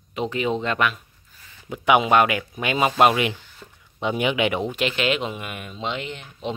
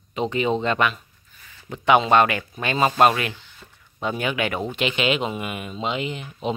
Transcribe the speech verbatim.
Tokyo ga băng, bê tông bao đẹp, máy móc bao riêng, bơm nhớt đầy đủ, cháy khế còn mới ôm